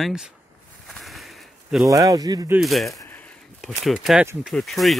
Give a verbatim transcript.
things that allows you to do that, to attach them to a tree.